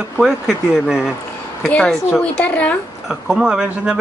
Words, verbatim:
Después, ¿qué tiene? ¿Qué está hecho? Tiene su guitarra. ¿Cómo? A ver, enséñame.